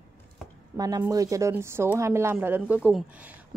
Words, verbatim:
Mà năm mươi cho đơn số hai mươi lăm là đơn cuối cùng.